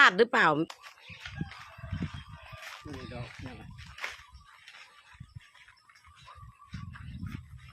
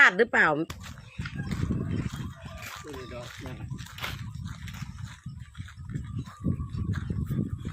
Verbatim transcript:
าดหรือเปล่า